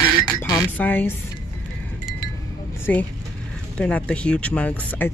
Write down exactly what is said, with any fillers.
palm size. See, they're not the huge mugs. I